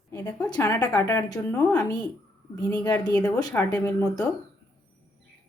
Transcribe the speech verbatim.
এই দেখো ছানাটা কাটার জন্য আমি ভিনিগার দিয়ে দেবো ষাট এম এল মতো।